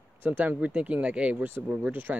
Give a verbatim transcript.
Sometimes we're thinking like, hey, we're we're just trying